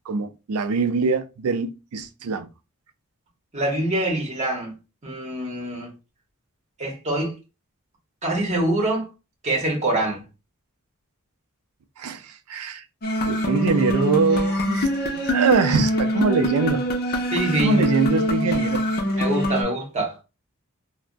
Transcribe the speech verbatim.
como la Biblia del Islam. La Biblia del Islam. Mm, estoy casi seguro que es el Corán. Este ingeniero ah, está como leyendo. Sí, sí. Está leyendo este ingeniero. Me gusta, me gusta.